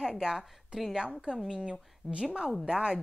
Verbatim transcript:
carregar, trilhar um caminho de maldade,